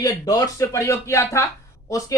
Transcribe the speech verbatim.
ये डॉट्स से प्रयोग किया था। उसके